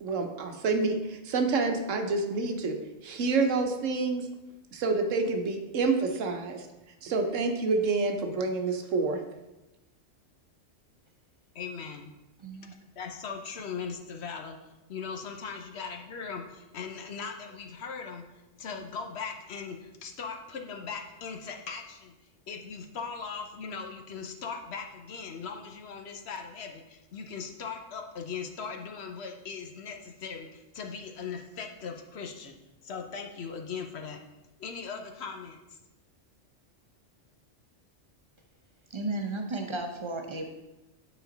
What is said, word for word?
well, I'll say me, sometimes I just need to hear those things so that they can be emphasized. So thank you again for bringing this forth. Amen. That's so true, Minister Valor. You know, sometimes you got to hear them, and now that we've heard them, to go back and start putting them back into action. If you fall off, you know, you can start back again. As long as you're on this side of heaven, you can start up again, start doing what is necessary to be an effective Christian. So thank you again for that. Any other comments? Amen. And I thank God for a